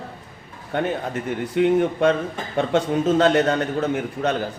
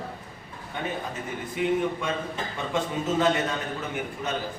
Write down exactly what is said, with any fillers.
కానీ అది receiving per purpose ఉంటుందా లేదా అనేది కూడా మీరు చూడాలి కదా.